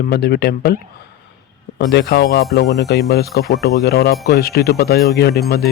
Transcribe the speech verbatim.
ब्रह्मा देवी temple देखा होगा आप लोगों ने कई बार इसका फोटो वगैरह। और आपको हिस्ट्री तो पता ही होगी हिडिंबा देवी